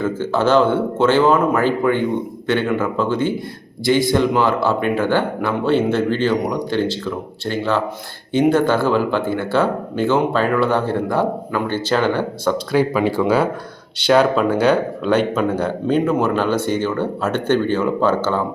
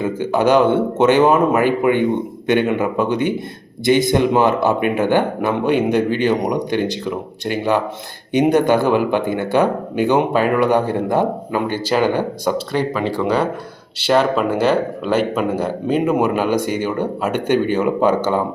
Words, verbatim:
இருக்குது. அதாவது குறைவான மழைப்பொழிவு பெறுகின்ற பகுதி ஜெய்சல்மார் அப்படின்றத நம்ம இந்த வீடியோ மூலம் தெரிஞ்சுக்கிறோம். சரிங்களா? இந்த தகவல் பார்த்தீங்கன்னாக்கா மிகவும் பயனுள்ளதாக இருந்தால் நம்முடைய சேனலை சப்ஸ்கிரைப் பண்ணிக்கோங்க, ஷேர் பண்ணுங்கள், லைக் பண்ணுங்கள். மீண்டும் ஒரு நல்ல செய்தியோடு அடுத்த வீடியோவில் பார்க்கலாம்.